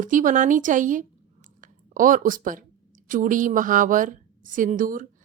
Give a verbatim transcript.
मूर्ति बनानी चाहिए और उस पर चूड़ी, महावर, सिंदूर